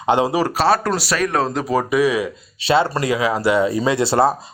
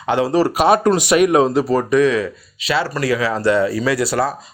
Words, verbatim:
அதை வந்து ஒரு கார்ட்டூன் ஸ்டைலில் வந்து போட்டு ஷேர் பண்ணிக்கோங்க அந்த இமேஜஸ் எல்லாம்.